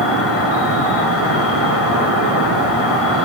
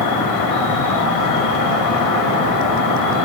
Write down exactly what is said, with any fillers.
(no speech)